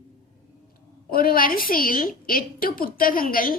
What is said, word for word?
ஒரு வரிசையில் எட்டு புத்தகங்கள்